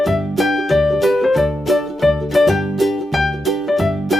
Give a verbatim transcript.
(no speech)